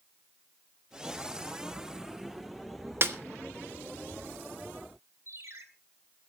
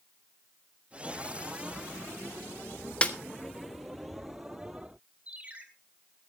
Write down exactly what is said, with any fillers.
(no speech)